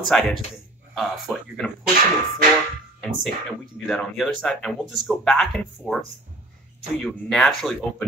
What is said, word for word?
outside edge of the uh, foot. You're going to push into the floor and sink. And we can do that on the other side. And we'll just go back and forth till you naturally open